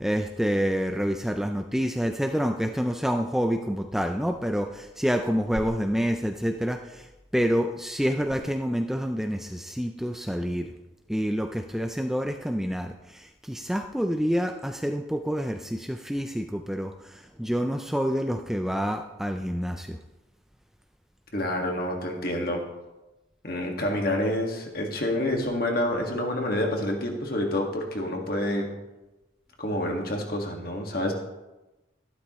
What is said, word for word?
este, revisar las noticias, etcétera, aunque esto no sea un hobby como tal, ¿no? Pero sí hay como juegos de mesa, etcétera. Pero sí es verdad que hay momentos donde necesito salir y lo que estoy haciendo ahora es caminar. Quizás podría hacer un poco de ejercicio físico, pero yo no soy de los que va al gimnasio. Claro, no, te entiendo. Mm, caminar es, es chévere, es, un buena, es una buena manera de pasar el tiempo, sobre todo porque uno puede como ver muchas cosas, ¿no? ¿Sabes?